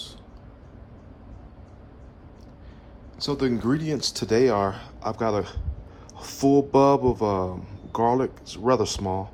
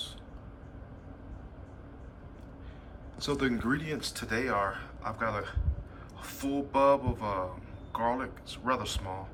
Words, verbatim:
So the ingredients today are, I've got a, a full bulb of uh, garlic. It's rather small.